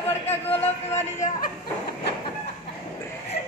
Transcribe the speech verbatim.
बड़का गोला पे वाली जा